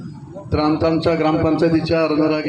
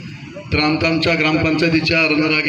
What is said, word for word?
तर आमच्या ग्रामपंचायतीच्या रणरागी